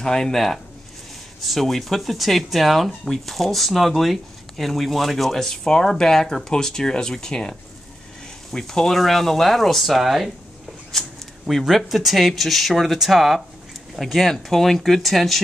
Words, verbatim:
behind that. So we put the tape down, we pull snugly, and we want to go as far back or posterior as we can. We pull it around the lateral side, we rip the tape just short of the top, again pulling good tension.